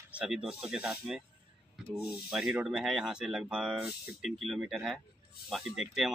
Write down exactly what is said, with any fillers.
सभी दोस्तों के साथ में। तो बरही रोड में है, यहाँ से लगभग पंद्रह किलोमीटर है। बाकी देखते हैं